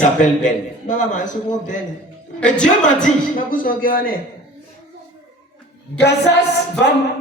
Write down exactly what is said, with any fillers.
s'appelle Ben. Et Dieu m'a dit, Gazas va